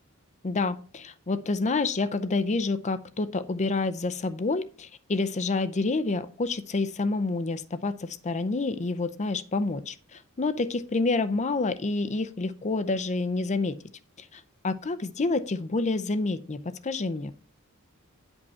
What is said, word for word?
Да, вот ты знаешь, я когда вижу, как кто-то убирает за собой или сажает деревья, хочется и самому не оставаться в стороне и вот, знаешь, помочь. Но таких примеров мало, и их легко даже не заметить. А как сделать их более заметнее? Подскажи мне.